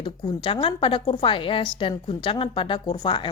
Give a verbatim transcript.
itu guncangan pada kurva E S dan guncangan pada kurva L